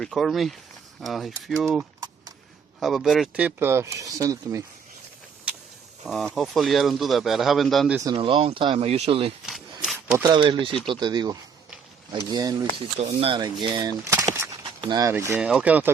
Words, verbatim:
Record me. Uh, if you have a better tip, uh, send it to me. Uh, hopefully I don't do that bad. I haven't done this in a long time. I usually... Otra vez, Luisito, te digo. Again, Luisito. Not again. Not again. Okay,